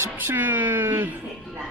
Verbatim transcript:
십칠